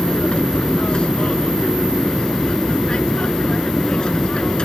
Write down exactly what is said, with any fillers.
(no speech)